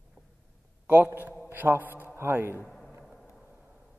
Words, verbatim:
Gott schafft Heil.